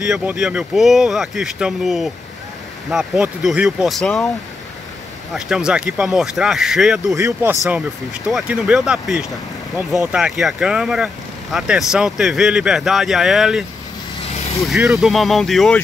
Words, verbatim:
Bom dia, bom dia, meu povo. Aqui estamos no, na ponte do Rio Poção. Nós estamos aqui para mostrar a cheia do Rio Poção, meu filho. Estou aqui no meio da pista. Vamos voltar aqui a câmera. Atenção, T V Liberdade A L. O giro do mamão de hoje.